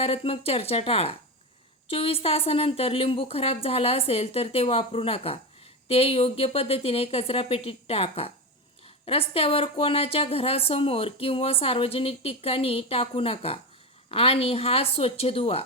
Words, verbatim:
नकारात्मक चर्चा टाळा. चोवीस तासानंतर लिंबू खराब झाला असेल तर ते वापरू नका. ते योग्य पद्धतीने कचरापेटीत टाका. रस्त्यावर कोणाच्या घरासमोर किंवा सार्वजनिक ठिकाणी टाकू नका आणि हात स्वच्छ धुवा.